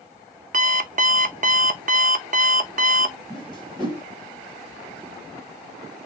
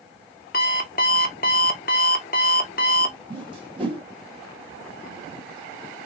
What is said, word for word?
(no speech)